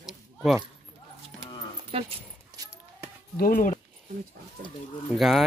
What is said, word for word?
चल दो मिनट गाय